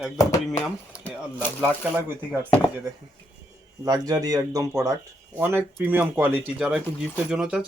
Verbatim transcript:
একদম প্রিমিয়াম। আল্লাহ black colour কই থেকে আসছে, এই যে দেখেন লাক্সারি একদম প্রোডাক্ট, অনেক প্রিমিয়াম কোয়ালিটি। যারা একটু গিফটের জন্য চাচ্ছে